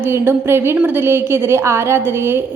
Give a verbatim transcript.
വീണ്ടും പ്രവീൺ മൃദുലയ്ക്കെതിരെ ആരാധകരെ